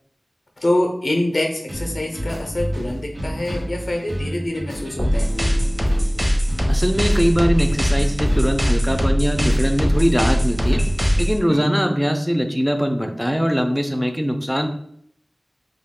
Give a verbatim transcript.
तो in depth exercise का असर तुरंत दिखता है या फ़ायदे धीरे-धीरे महसूस होते हैं? असल में कई बार इन एक्सरसाइज से तुरंत हल्कापन या जकड़न में थोड़ी राहत मिलती है, लेकिन रोज़ाना अभ्यास से लचीलापन बढ़ता है और लंबे समय के नुकसान